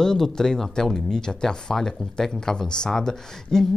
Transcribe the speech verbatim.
levando o treino até o limite, até a falha, com técnica avançada e